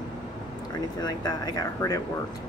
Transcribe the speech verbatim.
or anything like that. I got hurt at work.